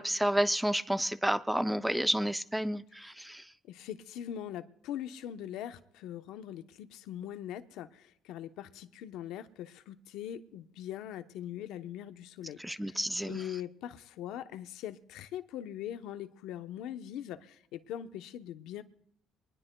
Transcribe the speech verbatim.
Observation, je pensais par rapport à mon voyage en Espagne. Effectivement, la pollution de l'air peut rendre l'éclipse moins nette, car les particules dans l'air peuvent flouter ou bien atténuer la lumière du Ce soleil. que je me disais. Et parfois, un ciel très pollué rend les couleurs moins vives et peut empêcher de bien